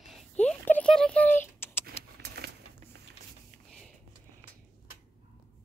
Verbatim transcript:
Here, kitty, kitty, kitty.